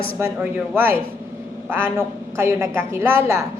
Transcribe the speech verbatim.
husband or your wife? Paano kayo nagkakilala?